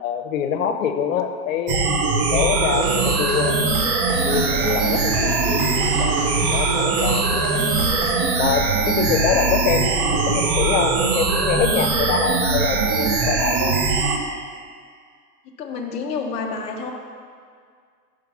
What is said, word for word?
Ờ, cái nó hot thiệt luôn á, cái bé ra và cái chương trình đó là có xem có xem kỹ không, nghe nghe hết nhạc người ta không, hay là chỉ nghe vài bài thôi? Chỉ cần mình chỉ nghe một vài bài thôi.